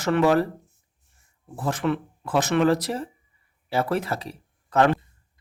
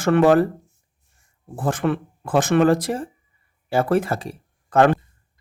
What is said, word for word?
ঘর্ষণ বল ঘর্ষণ ঘর্ষণ বল হচ্ছে একই থাকে, কারণ